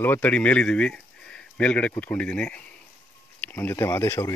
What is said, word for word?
ನಲವತ್ತು ಅಡಿ ಮೇಲಿದ್ದೀವಿ, ಮೇಲ್ಗಡೆ ಕೂತ್ಕೊಂಡಿದ್ದೀನಿ. ನನ್ನ ಜೊತೆ ಮಾದೇಶ್ ಅವರು